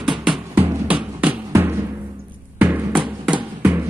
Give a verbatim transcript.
(no speech)